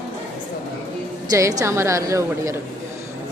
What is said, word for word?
ಜಯಚಾಮರಾಜ ಒಡೆಯರು.